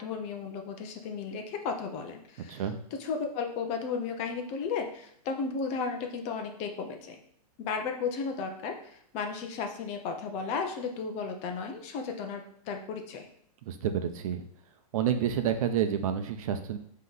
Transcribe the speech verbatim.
ধর্মীয় মূল্যবোধের সাথে মিল রেখে কথা বলেন। আচ্ছা। তো ছোট গল্প বা ধর্মীয় কাহিনী তুললে তখন ভুল ধারণাটা কিন্তু অনেকটাই কমে যায়। বারবার বোঝানো দরকার, মানসিক স্বাস্থ্য নিয়ে কথা বলা আসলে দুর্বলতা নয়, সচেতনতার পরিচয়। বুঝতে পেরেছি। অনেক দেশে দেখা যায় যে মানসিক স্বাস্থ্য